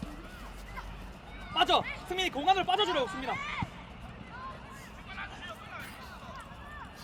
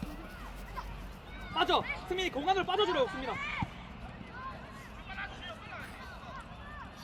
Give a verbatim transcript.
빠져. 승민이 공간으로 빠져주라고 승민아.